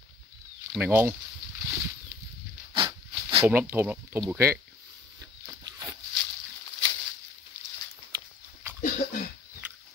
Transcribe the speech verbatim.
Này ngon. Thơm lắm, thơm lắm, thơm mùi khế.